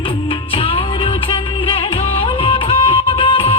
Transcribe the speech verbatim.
చారు చంద్రలోల భాగమా